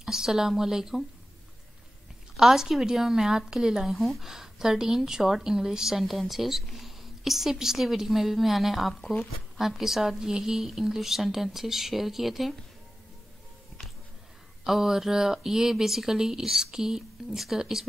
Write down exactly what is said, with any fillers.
अस्सलामुअलैकुम। आज की वीडियो में मैं आपके लिए लाई हूँ थर्टीन शॉर्ट इंग्लिश सेंटेंसेस। इससे पिछली वीडियो में भी मैंने आपको आपके साथ यही इंग्लिश सेंटेंसेस शेयर किए थे और ये बेसिकली इसकी इसका इस